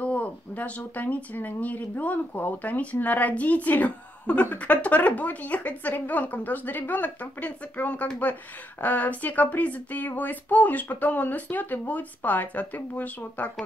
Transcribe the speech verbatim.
то даже утомительно не ребенку, а утомительно родителю, который будет ехать с ребенком. Потому что ребенок-то, в принципе, он как бы э, все капризы ты его исполнишь, потом он уснет и будет спать, а ты будешь вот так вот